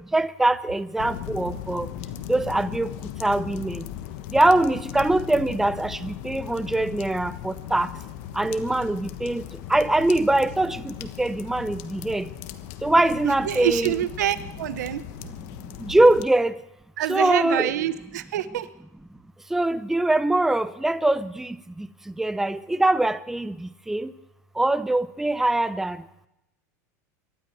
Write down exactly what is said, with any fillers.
Check that example of uh, those Abeokuta women. Their own is, you cannot tell me that I should be paying one hundred naira for tax and a man will be paying. To, I, I mean, but I thought you people said the man is the head. So why is he not Yeah, he should be paying? paying more then. Do you get? As the head that So is. So they were more of, let us do it the, together. It's either we are paying the same or they'll pay higher than